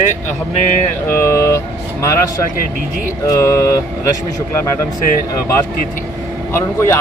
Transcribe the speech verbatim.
हमने महाराष्ट्र के डीजी रश्मि शुक्ला मैडम से बात की थी और उनको